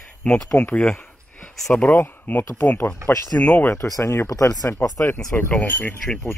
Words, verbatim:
Мотопомпу я собрал. Мотопомпа почти новая, то есть они ее пытались сами поставить на свою колонку, у них ничего не получилось.